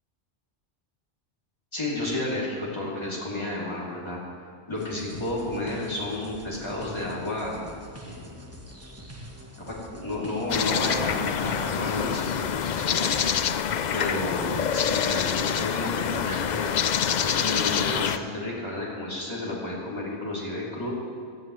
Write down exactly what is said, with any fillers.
Sí, yo soy alérgico a todo lo que es comida de mar, ¿verdad? Lo que sí puedo comer son pescados de agua, agua no, no, no agua, agua dulce, pero sí, yo soy como que la carne es bastante rica, ¿verdad? Y como dice usted, se la pueden comer inclusive cruda